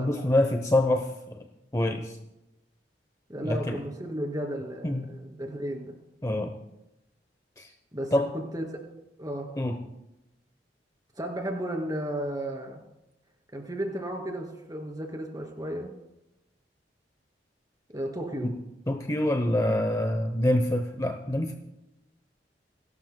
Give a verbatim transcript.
جسمه بيعرف يتصرف كويس. لا هو كان لكن مثير للجدل مم. آه، برلين ده. اه بس طب كنت س- اه مم. ساعات بحبه لأن آه، كان في بنت معاهم كده بس مش متذكر اسمها شوية. آه، طوكيو. طوكيو ولا دنفر؟ لا دنفر.